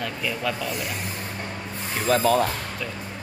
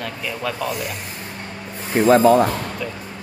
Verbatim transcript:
给外包了呀。给外包了。对。